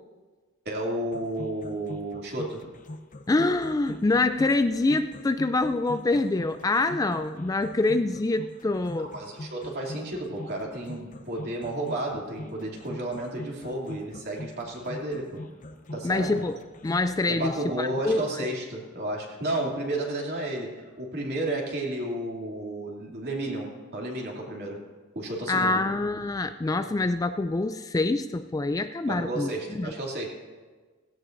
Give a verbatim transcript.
É o Choto. Ah, não acredito que o Bakugou perdeu. Ah, não. Não acredito. Não, mas o Choto faz sentido, pô. O cara tem um poder mal roubado, tem poder de congelamento e de fogo, e ele segue os passos do pai dele, pô. Tá Mas, tipo, mostra ele, o tipo... Bakugou, acho que é o sexto, eu acho. Não, o primeiro, na verdade, não é ele. O primeiro é aquele, o... Lemillion. É o Lemillion que é o primeiro. O Choto é o segundo. Ah, nossa, mas o Bakugou o sexto, pô. Aí acabaram Bakugou é o sexto, acho que eu sei.